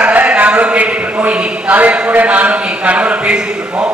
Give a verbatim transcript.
நாமளும் கேட்டுட்டு இருக்கோம். இன்னைக்கு காலையில கூட நானும் என் கணவரை பேசிட்டு இருக்கோம்.